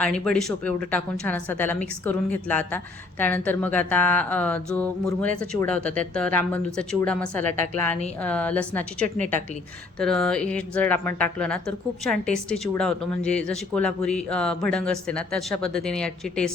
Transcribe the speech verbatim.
आणि बडीशोप एवढं टाकून छान असं त्याला मिक्स करून घेतला आता. त्यानंतर मग आता जो मुरमुऱ्याचा चिवडा होता त्यात रामबंधूचा चिवडा मसाला टाकला आणि लसणाची चटणी टाकली. तर हे जर आपण टाकलं ना तर खूप छान टेस्टी चिवडा होतो, म्हणजे जशी कोल्हापुरी भडंग असते ना तशा पद्धतीने याची टेस्ट